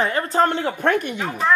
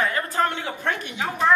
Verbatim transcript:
Every time a nigga pranking you.